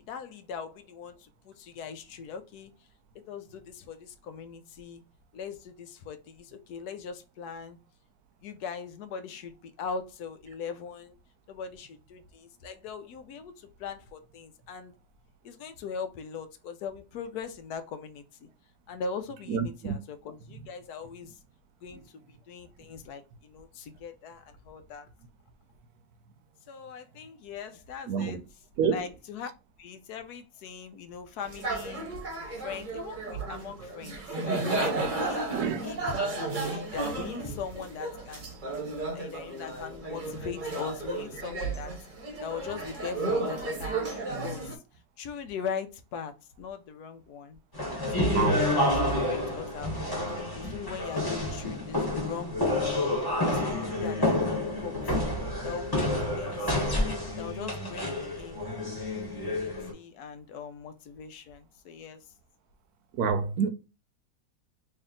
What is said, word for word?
that leader will be the one to put you guys through. Okay, let us do this for this community. Let's do this for this. Okay, let's just plan. You guys, nobody should be out till eleven. Nobody should do this. Like they'll you'll be able to plan for things, and it's going to help a lot because there'll be progress in that community, and there'll also be unity as well because you guys are always going to be doing things like you know together and all that. So I think yes, that's Wow. it. Like to have it, every team, you know, family, friends, even with among friends, we need a leader. We need someone that can, like, that, you know, that can motivate us. We need someone that that will just be there for all the time and lead us through the right path, not the wrong one. And you know when it was happening, even when you are going through the, the wrong way, it's the leader that you can look up to that will bring things that will just bring in unity and um, motivation. So yes. Wow.